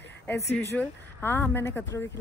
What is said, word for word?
As usual. हाँ मैंने खतरों के